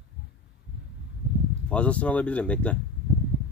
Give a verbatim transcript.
Fazlasını alabilirim, bekle.